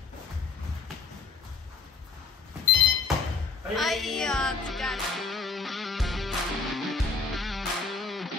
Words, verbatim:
はいよ、お疲れ。